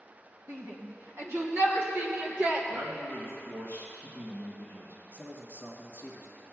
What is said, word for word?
Leaving, and you'll never see me again! That means you're keeping the movie. Some of us talking secret.